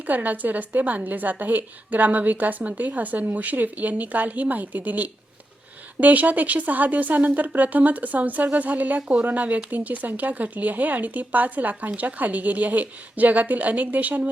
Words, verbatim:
करण्याचे रस्ते बांधले जात आहे। ग्रामविकास मंत्री हसन मुश्रीफ यांनी काल ही माहिती दिली। देशात एकशे सहा दिवसानंतर प्रथमच संसर्ग झालेल्या कोरोना व्यक्तींची संख्या घटली आहे आणि ती पाच लाखांच्या खाली गेली आहे। जगातील अनेक देशांमध्ये